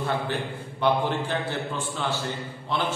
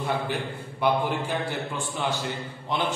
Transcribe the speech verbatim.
থাকবে বা পরীক্ষায় যে প্রশ্ন আসে অনেক